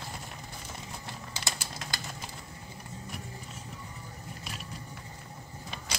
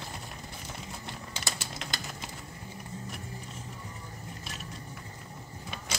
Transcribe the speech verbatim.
(no speech)